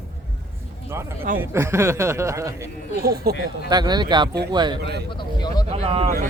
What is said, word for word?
ตั้งนาฬิกาปลุกไว้ตลอด